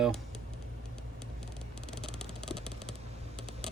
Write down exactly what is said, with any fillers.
go.